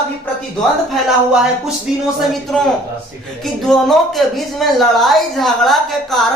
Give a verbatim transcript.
अभी प्रतिद्वंद फैला हुआ है कुछ दिनों से मित्रों कि दोनों के बीच में लड़ाई झगड़ा के कारण